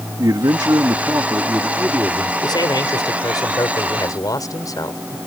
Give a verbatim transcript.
The adventurer in the coffer would either of them... This only interested person Hereford has lost himself.